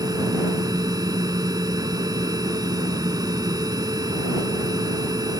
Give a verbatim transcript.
(no speech)